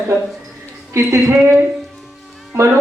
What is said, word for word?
की तिथे मनु